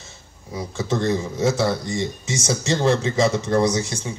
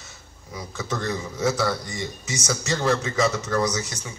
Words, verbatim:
который это и пятьдесят первая бригада правозахисных